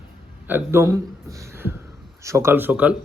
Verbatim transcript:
একদম সকাল সকাল